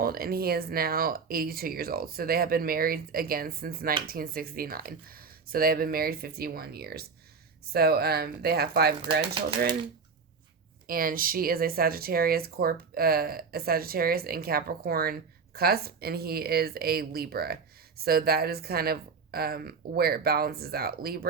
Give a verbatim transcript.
old, and he is now eighty-two years old. So they have been married again since nineteen sixty-nine. So they have been married fifty-one years. So um, they have five grandchildren, and she is a Sagittarius corp, uh, a Sagittarius and Capricorn cusp, and he is a Libra. So that is kind of um, where it balances out. Libra